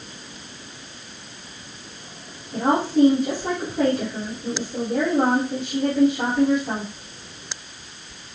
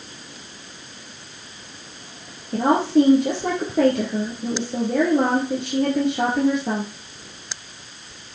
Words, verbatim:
It all seemed just like a play to her, and it was so very long since she had been shopping herself.